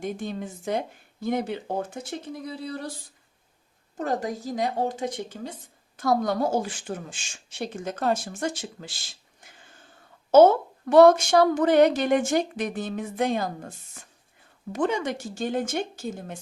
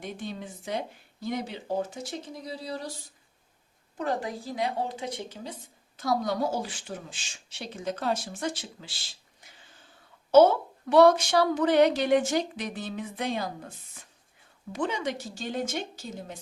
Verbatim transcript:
dediğimizde yine bir orta çekini görüyoruz. Burada yine orta çekimiz tamlama oluşturmuş şekilde karşımıza çıkmış. O bu akşam buraya gelecek dediğimizde yalnız buradaki gelecek kelimesi